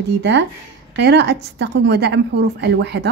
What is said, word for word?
جديدة قراءة تقويم ودعم حروف الوحدة.